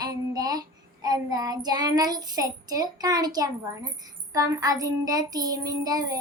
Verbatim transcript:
എൻ്റെ എന്താ journal set കാണിക്കാൻ പോവാണ്. അപ്പം അതിൻ്റെ തീമിൻ്റെ